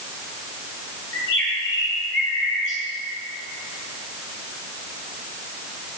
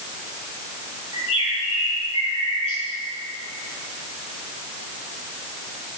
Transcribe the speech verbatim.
(no speech)